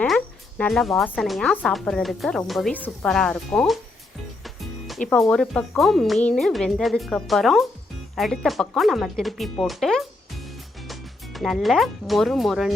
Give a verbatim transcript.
நல்ல வாசனையாக சாப்பிட்றதுக்கு ரொம்பவே சூப்பராக இருக்கும். இப்போ ஒரு பக்கம் மீன் வெந்ததுக்கப்புறம் அடுத்த பக்கம் நம்ம திருப்பி போட்டு நல்ல மொறு மொறுன்னு